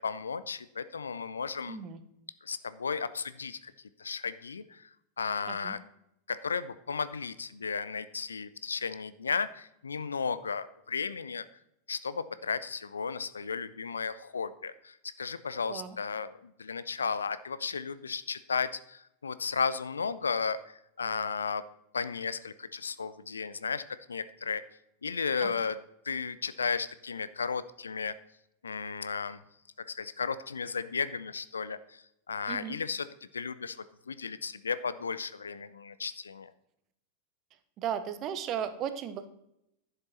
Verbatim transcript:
помочь, и поэтому мы можем Мгм. с тобой обсудить какие-то шаги, Ага. а, которые бы помогли тебе найти в течение дня немного времени, чтобы потратить его на свое любимое хобби. Скажи, Да. пожалуйста, для начала, а ты вообще любишь читать вот сразу много, а, по несколько часов в день, знаешь, как некоторые, или Ага. э, ты читаешь такими короткими, м, а, как сказать, короткими забегами, что ли, а, или Мгм. все-таки ты любишь вот выделить себе подольше времени на чтение? Да, ты знаешь, э, очень бы